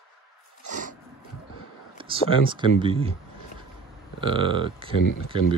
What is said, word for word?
Science can be uh, can can be